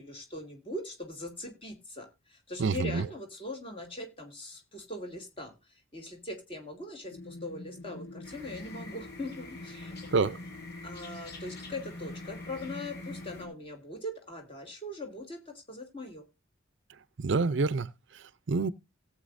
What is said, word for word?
или что-нибудь, чтобы зацепиться. Потому что мне Мгм. реально вот сложно начать там с пустого листа. Если текст я могу начать с пустого листа, вот картину я не могу. Вот. Так. А, то есть какая-то точка отправная, пусть она у меня будет, а дальше уже будет, так сказать, мое. Да, верно. Ну,